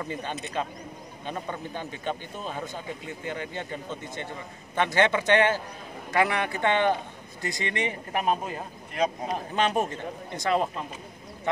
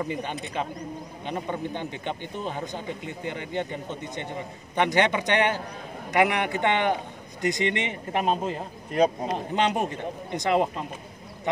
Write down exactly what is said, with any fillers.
permintaan backup, karena permintaan backup itu harus ada kriterianya dan kontingensinya. Dan saya percaya karena kita di sini kita mampu ya, Siap, mampu. Nah, mampu kita, insya Allah mampu.